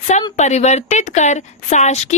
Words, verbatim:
संपरिवर्तित कर शासकीय